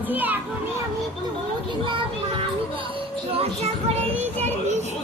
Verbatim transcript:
এখনই আমি